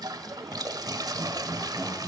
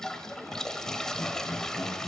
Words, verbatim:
(no speech)